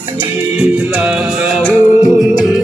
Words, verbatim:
Ila